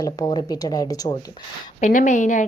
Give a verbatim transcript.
ചിലപ്പോൾ റിപ്പീറ്റഡ് ആയിട്ട് ചോദിക്കും. പിന്നെ മെയിനായിട്ട്